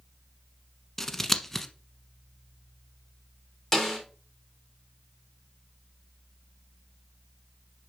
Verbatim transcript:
(no speech)